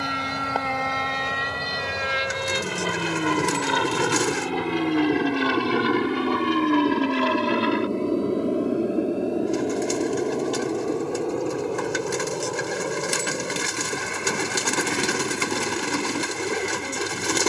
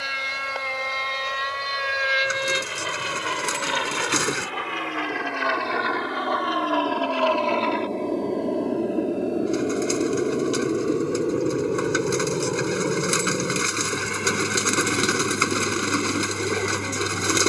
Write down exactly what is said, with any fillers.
(no speech)